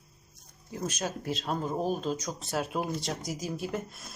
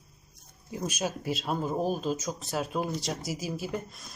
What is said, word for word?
Yumuşak bir hamur oldu. Çok sert olmayacak dediğim gibi.